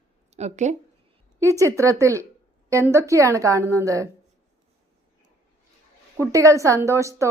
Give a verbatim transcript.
Okay, ഈ ചിത്രത്തിൽ എന്തൊക്കെയാണ് കാണുന്നത്? കുട്ടികൾ സന്തോഷത്തോടെ